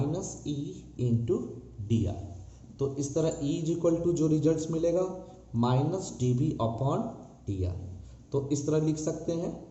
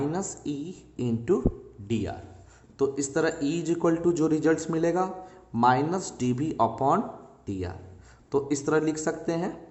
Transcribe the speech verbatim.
Minus E into D R. तो इस तरह E इज इक्वल टू जो रिजल्ट मिलेगा minus D we upon D R. तो इस तरह लिख सकते हैं